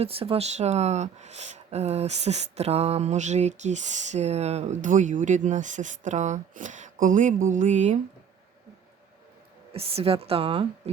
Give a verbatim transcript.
Це ваша е, сестра, може якась е, двоюрідна сестра. Коли були свята,